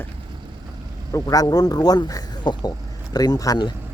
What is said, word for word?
ลูกรังร้วนๆโอ้โหตรินพันเลย